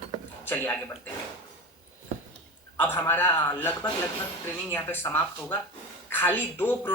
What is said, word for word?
चलिए आगे बढ़ते हैं। अब हमारा लगभग लगभग ट्रेनिंग यहाँ पे समाप्त होगा। खाली दो